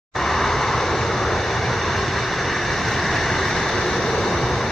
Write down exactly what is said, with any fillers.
(no speech)